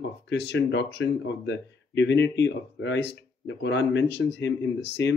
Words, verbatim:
of Christian doctrine of the divinity of Christ. The Quran mentions him in the same